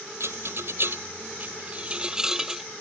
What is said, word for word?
(no speech)